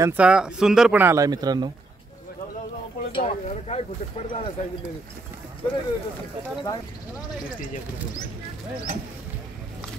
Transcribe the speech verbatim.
यांचा सुंदरपणा आलाय मित्रांनो।